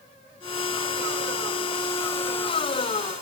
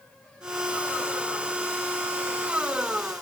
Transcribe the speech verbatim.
(no speech)